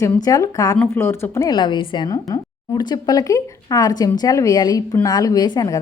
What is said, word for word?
చెంచాలు corn flour చొప్పున ఇలా వేసాను. మూడు చిప్పలకి ఆరు చెంచాలు వేయాలి. ఇప్పుడు నాలుగు వేసాను కదా.